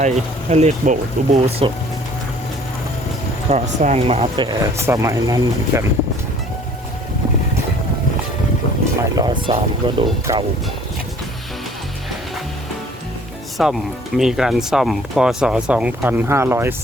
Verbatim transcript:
เขาเรียกโบสถ์อุโบสถก็สร้างมาแต่สมัยนั้นเหมือนกันสมัยร้อยสามก็ดูเก่าซ่อมมีการซ่อมพ.ศ. สองพันห้าร้อย